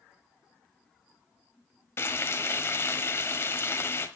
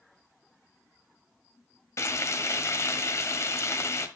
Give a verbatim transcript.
(no speech)